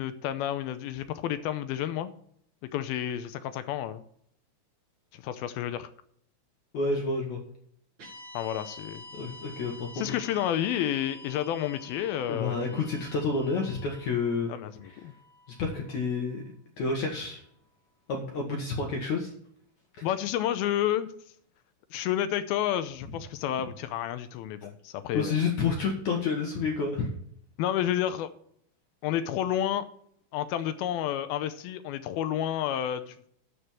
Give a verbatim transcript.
Tana ou une... J'ai pas trop les termes des jeunes, moi. Et comme j'ai j'ai cinquante-cinq ans, euh, tu enfin, tu vois ce que je veux dire. Ouais, je vois, je vois. Enfin voilà, c'est Ok, autant pour c'est ce que je moi. fais dans la vie et, et j'adore mon métier. Eh euh. ben, écoute, c'est tout à ton honneur. J'espère que, Ah, merci beaucoup. j'espère que tes, tes recherches ab- aboutisseront à quelque chose. Bon, tu sais, moi, je, je suis honnête avec toi, je pense que ça va aboutir à rien du tout, mais bon, c'est Bon, c'est après. juste pour tout le temps, tu as des souris, quoi. Non, mais je veux dire, on est trop loin, en termes de temps euh, investi, on est trop loin, euh, tu-